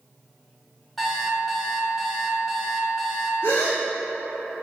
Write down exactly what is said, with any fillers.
(no speech)